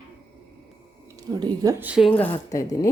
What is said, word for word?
ನೋಡಿ, ಈಗ ಶೇಂಗಾ ಹಾಕ್ತಾಯಿದ್ದೀನಿ.